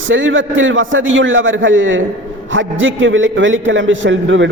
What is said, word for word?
செல்வத்தில் வசதியுள்ளவர்கள் ஹஜ்ஜுக்கு வெளிக்கிளம்பி சென்று விடுவார்கள்.